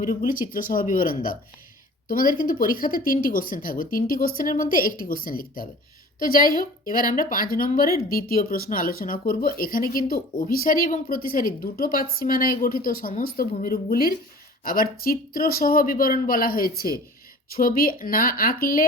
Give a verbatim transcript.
রূপগুলি চিত্রসহ বিবরণ দাও। তোমাদের কিন্তু পরীক্ষাতে তিনটি কোশ্চেন থাকবে, তিনটি কোশ্চেনের মধ্যে একটি কোশ্চেন লিখতে হবে। তো যাই হোক, এবার আমরা পাঁচ নম্বরের দ্বিতীয় প্রশ্ন আলোচনা করব। এখানে কিন্তু অভিসারী এবং প্রতিসারী দুটো পাত সীমানায় গঠিত সমস্ত ভূমিরূপগুলির আবার চিত্রসহ বিবরণ বলা হয়েছে। ছবি না আঁকলে